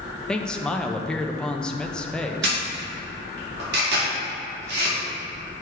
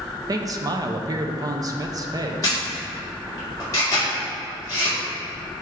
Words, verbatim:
A faint smile appeared upon Smith's face.